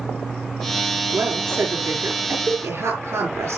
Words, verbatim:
Well, said the Vicar, I think a hot compress